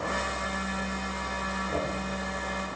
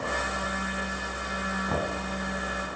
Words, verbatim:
(no speech)